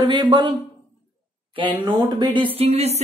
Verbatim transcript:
observable, cannot be distinguished